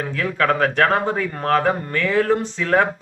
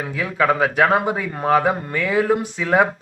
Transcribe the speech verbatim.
கடந்த ஜனவரி மாதம் மேலும் சில